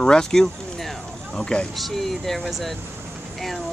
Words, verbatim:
Rescue? No. Okay. She, there was an animal